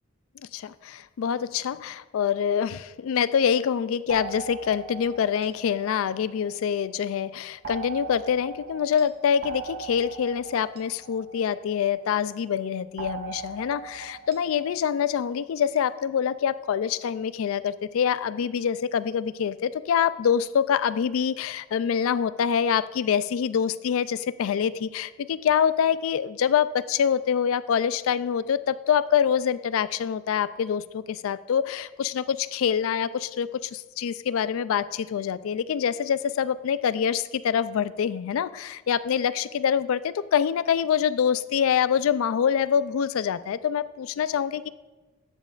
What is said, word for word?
अच्छा, बहुत अच्छा और मैं तो यही कहूँगी कि आप जैसे कंटिन्यू कर रहे हैं खेलना, आगे भी उसे जो है कंटिन्यू करते रहें क्योंकि मुझे लगता है कि देखिए खेल खेलने से आप में स्फूर्ति आती है, ताज़गी बनी रहती है हमेशा, है ना? तो मैं ये भी जानना चाहूँगी कि जैसे आपने बोला कि आप कॉलेज टाइम में खेला करते थे या अभी भी जैसे कभी-कभी खेलते हैं, तो क्या आप दोस्तों का अभी भी अ, मिलना होता है या आपकी वैसी ही दोस्ती है जैसे पहले थी? क्योंकि क्या होता है कि जब आप बच्चे होते हो या कॉलेज टाइम में होते हो तब तो आपका रोज़ इंटरैक्शन होता है आपके दोस्तों के साथ, तो कुछ ना कुछ खेलना या कुछ न कुछ उस चीज़ के बारे में बातचीत हो जाती है। लेकिन जैसे-जैसे सब अपने करियर्स की तरफ बढ़ते हैं, है ना? या अपने लक्ष्य की तरफ बढ़ते हैं तो कहीं न कहीं वो जो दोस्ती है या वो जो माहौल है वो भूल-सा जाता है। तो मैं पूछना चाहूँगी कि